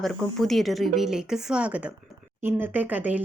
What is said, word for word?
അവർക്കും പുതിയൊരു റിവ്യൂയിലേക്ക് സ്വാഗതം. ഇന്നത്തെ കഥയിൽ